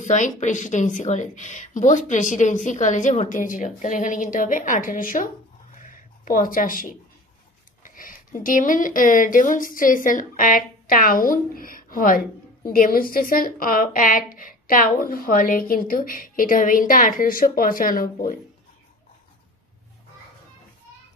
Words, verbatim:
Joint Presidency college, Bose Presidency কলেজে ভর্তি হয়েছিল। তাহলে এখানে কিন্তু হবে আঠারোশো পঁচাশি। Demonstration at town hall, demonstration at town হলে কিন্তু এটা হবে কিন্তু আঠারোশো পঁচানব্বই।